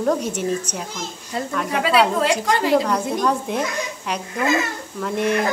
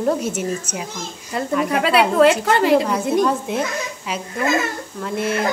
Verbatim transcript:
ভেজে নিচ্ছে এখন। আর দেখো আলু চিপসগুলো ভাজতে ভাজতে একদম মানে